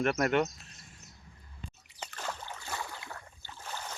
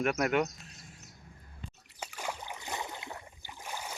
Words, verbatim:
जात नाही तो.